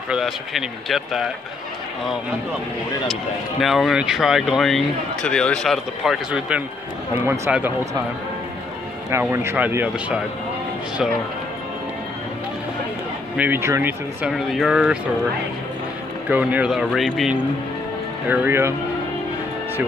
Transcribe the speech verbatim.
For that, so we can't even get that. Um, now we're gonna try going to the other side of the park, because we've been on one side the whole time. Now we're gonna try the other side. So maybe journey to the center of the earth, or go near the Arabian area.